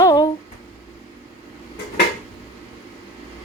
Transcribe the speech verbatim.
Oh.